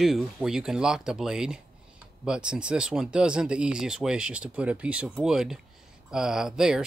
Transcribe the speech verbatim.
do where you can lock the blade, but since this one doesn't, the easiest way is just to put a piece of wood uh, there